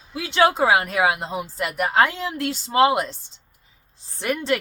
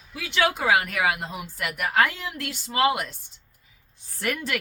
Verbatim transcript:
We joke around here on the homestead that I am the smallest syndicate